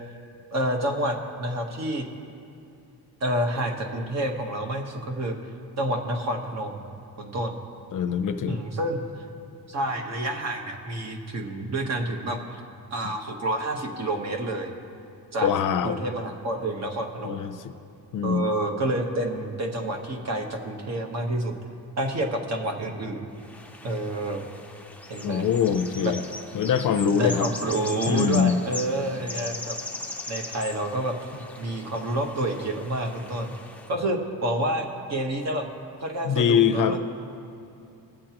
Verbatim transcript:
จังหวัดนะครับที่ห่างจากกรุงเทพของเรามากที่สุดก็คือจังหวัดนครพนมคุณต้นเออนึกไม่ถึงซึ่งใช่ระยะห่างเนี่ยมีถึงด้วยกันถึงแบบหกร้อยห้าสิบกิโลเมตรเลยจากกรุงเทพมหานครถึงนครพนมเออก็เลยเป็นเป็นจังหวัดที่ไกลจากกรุงเทพมากที่สุดถ้าเทียบกับจังหวัดอื่นๆเออเห็นไหมโอ้โอเคได้ความรู้ได้ความรู้ด้วยเออแบบในไทยเราก็แบบมีความรู้รอบตัวอีกเยอะมากคุณต้นก็คือบอกว่าเกมนี้จะแบบค่อนข้างสนุกดีครับ